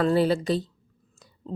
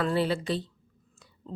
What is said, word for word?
नहीं लग गई।